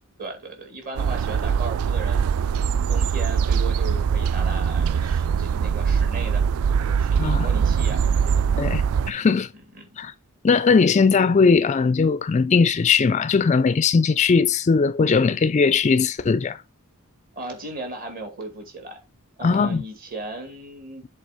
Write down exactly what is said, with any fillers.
对对对，一般的话喜欢打高尔夫的人，冬天最多就是可以打打那个室内的虚拟模拟器啊。对。那那你现在会嗯，就可能定时去嘛？就可能每个星期去一次，或者每个月去一次这样。啊，今年的还没有恢复起来。啊，嗯，以前